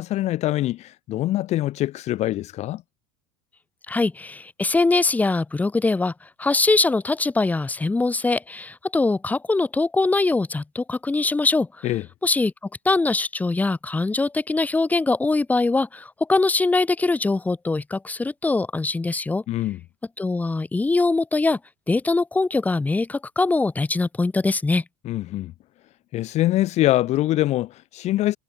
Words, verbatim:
されないために、どんな点をチェックすればいいですか？はい。エスエヌエス やブログでは、発信者の立場や専門性、あと過去の投稿内容をざっと確認しましょう。ええ。もし極端な主張や感情的な表現が多い場合は、他の信頼できる情報と比較すると安心ですよ。うん。あとは、引用元やデータの根拠が明確かも大事なポイントですね。うんうん。エスエヌエス やブログでも信頼